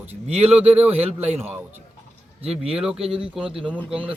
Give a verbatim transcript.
উচিত, বিএলওদেরও হেল্পলাইন হওয়া উচিত, যে বিএলওকে যদি কোনো তৃণমূল কংগ্রেস